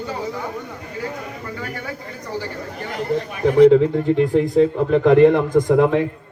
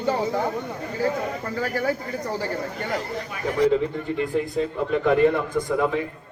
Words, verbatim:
त्यामुळे रवींद्रजी देसाई साहेब आपल्या कार्याला आमचा सलाम आहे.